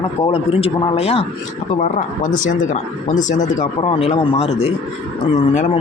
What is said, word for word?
ஆனால் கோவலன் பிரிஞ்சு போனான் இல்லையா, அப்போ வர்றான், வந்து சேர்ந்துக்கிறான். வந்து சேர்ந்ததுக்கு அப்புறம் நிலைமை மாறுது. நிலைமை